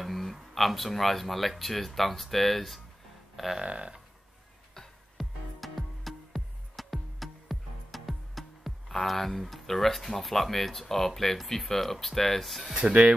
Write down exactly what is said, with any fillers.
Um, I'm summarising my lectures downstairs. Uh, and the rest of my flatmates are playing FIFA upstairs. Today